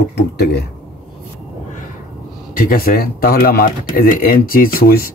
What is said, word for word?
বুকটাকে। ঠিক আছে, তাহলে আমার এই যে এনসি সুইচ